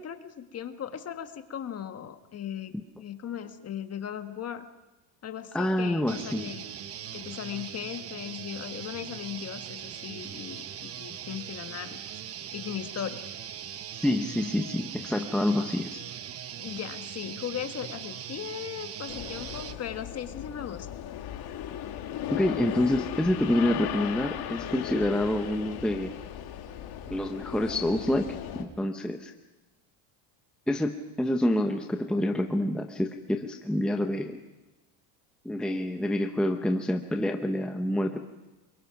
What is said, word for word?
creo que hace tiempo, es algo así como, eh, eh, ¿cómo es? Eh, The God of War, algo así que, Algo que así. sale, que te salen jefes, y, o- bueno, ahí salen dioses así, y, y- y tienes que ganarles, y tiene historia. Sí, sí, sí, sí, exacto, algo así es. Ya, sí, jugué ese hace tiempo, hace tiempo, pero sí, sí, sí me gusta. Ok, entonces ese te podría recomendar. Es considerado uno de los mejores Souls-like. Entonces, ese, ese es uno de los que te podría recomendar si es que quieres cambiar de, de, de videojuego que no sea pelea, pelea, muerte.